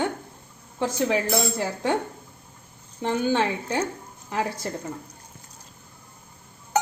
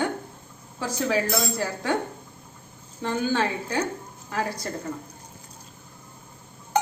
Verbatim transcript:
കുറച്ച് വെള്ളവും ചേർത്ത് നന്നായിട്ട് അരച്ചെടുക്കണം.